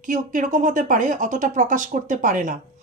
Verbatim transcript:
কি কিরকম হতে পারে অতটা প্রকাশ করতে পারে না।